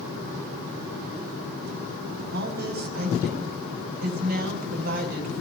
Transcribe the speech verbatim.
All this spending is now provided